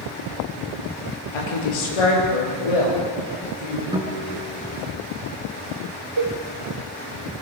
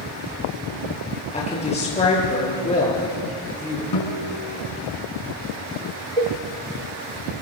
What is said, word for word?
I can describe her well.